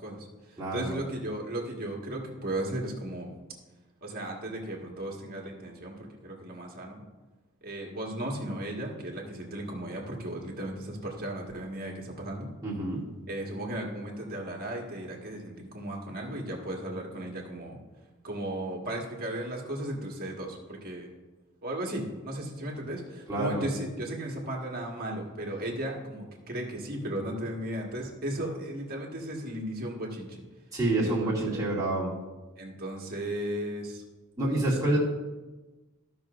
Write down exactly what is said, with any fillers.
cons. Entonces lo Claro. que yo, lo que yo creo que puedo hacer es como, o sea, antes de que de pronto vos tengas la intención, porque creo que es lo más sano, eh, vos no, sino ella, que es la que siente la incomodidad porque vos literalmente estás parchado, no tenés ni idea de qué está pasando. Ujú. Eh, supongo que en algún momento te hablará y te dirá que se siente incómoda con algo y ya puedes hablar con ella como, como para explicarle las cosas entre ustedes dos, porque... O algo así, no sé si, si me entendés. Como yo Claro. sé, yo sé que no está pasando nada malo, pero ella como que cree que sí, pero no tiene ni idea. Entonces, eso, eh, literalmente ese es el inicio de un bochinche. Sí, es un Entonces, bochinche bravo. entonces, No, ¿y sabes cuál?